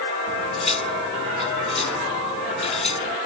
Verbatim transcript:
(no speech)